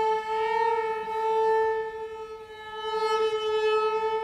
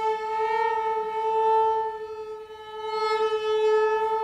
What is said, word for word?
(no speech)